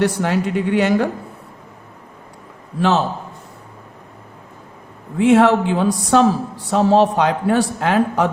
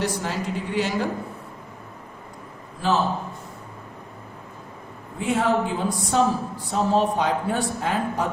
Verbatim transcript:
this ninety degree angle. Now we have given sum sum of hypotenuse and other